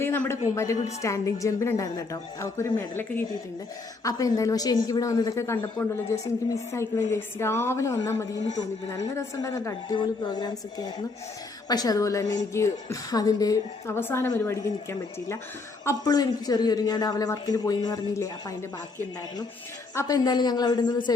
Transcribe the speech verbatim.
നമ്മുടെ പൂമ്പാറ്റക്കുട്ടി സ്റ്റാൻഡിങ് ജമ്പിനുണ്ടായിരുന്നു കേട്ടോ. അവൾക്കൊരു മെഡലൊക്കെ കിട്ടിയിട്ടുണ്ട്. അപ്പോൾ എന്തായാലും പക്ഷേ എനിക്കിവിടെ വന്നതൊക്കെ കണ്ടപ്പോൾ ഉണ്ടല്ലോ ജസ്റ്റ് എനിക്ക് മിസ്സായിക്കണം. ജസ്റ്റ് രാവിലെ വന്നാൽ മതി എന്ന് തോന്നിപ്പോയി. നല്ല രസമുണ്ടായിരുന്നു, അടിപൊളി പ്രോഗ്രാംസ് ഒക്കെ ആയിരുന്നു. പക്ഷെ അതുപോലെ തന്നെ എനിക്ക് അതിൻ്റെ അവസാന പരിപാടിക്ക് നിൽക്കാൻ പറ്റിയില്ല. അപ്പോഴും എനിക്ക് ചെറിയൊരു ഞാൻ രാവിലെ വർക്കിന് പോയി എന്ന് പറഞ്ഞില്ലേ, അപ്പോൾ അതിൻ്റെ ബാക്കി ഉണ്ടായിരുന്നു. അപ്പോൾ എന്തായാലും ഞങ്ങൾ അവിടെ നിന്ന്